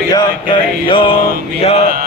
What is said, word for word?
Ya Qayyum Ya